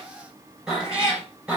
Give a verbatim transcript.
(no speech)